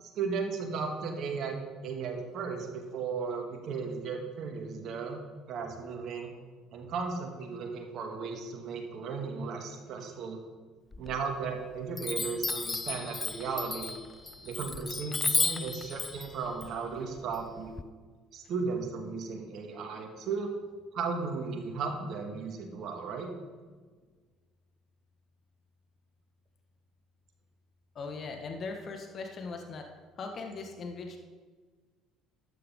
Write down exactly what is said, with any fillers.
Students adopted A I A I first before because they're curious though, fast moving, and constantly looking for ways to make learning less stressful. Now that educators understand that reality, the conversation is shifting from how do we stop u- students from using A I to how do we help them use it well, right? Oh yeah, and their first question was not how can this enrich